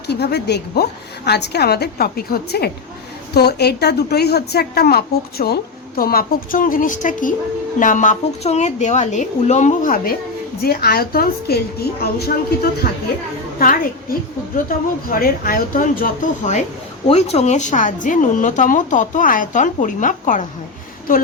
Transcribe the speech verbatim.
কিভাবে দেখব আজকে আমাদের টপিক হচ্ছে এটা। তো এটা দুটোই হচ্ছে একটা মাপক চোঙ। তো মাপক চোঙ জিনিসটা কি না, মাপক চোঙের দেওয়ালে উলম্বভাবে যে আয়তন স্কেলটি অংশাঙ্কিত থাকে তার একটি ক্ষুদ্রতম ঘরের আয়তন যত হয় ওই চোঙের সাহায্যে ন্যূনতম তত আয়তন পরিমাপ করা হয়।